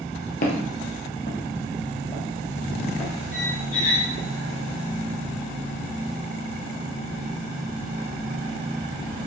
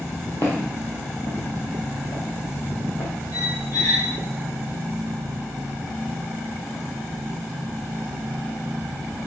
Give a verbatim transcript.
(no speech)